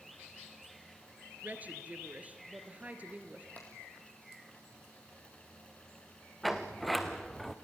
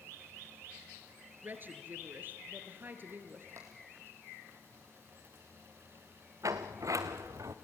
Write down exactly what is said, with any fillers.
Wretched gibberish, but the height of English.